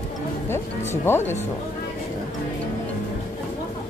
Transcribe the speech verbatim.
え、違うでしょ。